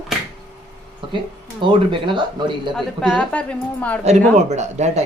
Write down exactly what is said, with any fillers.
okay powder ಬೇಕನಾಗ ನೋಡಿ ಇಲ್ಲ ಅದು ಪೇಪರ್ ರಿಮೂವ್ ಮಾಡಬೇಡ ರಿಮೂವ್ ಮಾಡಬೇಡ ಡೈರೆಕ್ಟ್